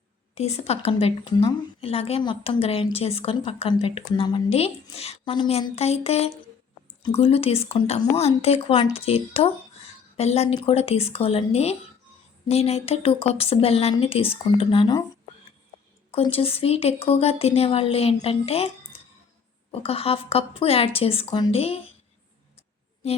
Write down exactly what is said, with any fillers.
తీసి పక్కన పెట్టుకుందాం. ఇలాగే మొత్తం గ్రైండ్ చేసుకొని పక్కన పెట్టుకుందామండి. మనం ఎంతైతే గుళ్ళు తీసుకుంటామో అంతే క్వాంటిటీతో బెల్లాన్ని కూడా తీసుకోవాలండి. నేనైతే టూ కప్స్ బెల్లాన్ని తీసుకుంటున్నాను. కొంచెం స్వీట్ ఎక్కువగా తినేవాళ్ళు ఏంటంటే ఒక హాఫ్ కప్పు యాడ్ చేసుకోండి.